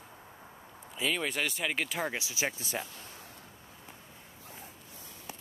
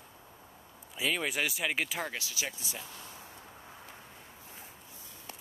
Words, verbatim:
Anyways, I just had a good target, so check this out.